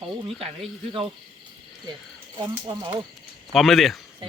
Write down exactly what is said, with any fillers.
เต๋ามีการอะไรคือเขาอมอมเอาอมเลยดิใส่